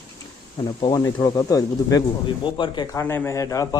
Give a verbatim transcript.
અને પવન ની થોડોક હતો બધું ભેગું. બપોર કે ખાને में है दाल